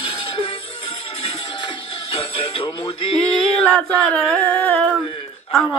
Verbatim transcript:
Tomu di Lazarem.